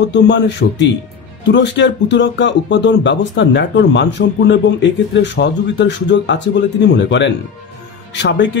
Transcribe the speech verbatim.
উন্নতমানের শক্তি। তুরস্কের প্রতিরক্ষা উৎপাদন ব্যবস্থা ন্যাটোর মানসম্পন্ন এবং এক্ষেত্রে সহযোগিতার সুযোগ আছে বলে তিনি মনে করেন। সাবেক